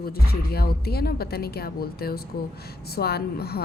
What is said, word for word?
वो जो चिड़िया होती है ना, पता नहीं क्या बोलते हैं उसको, स्वान, हाँ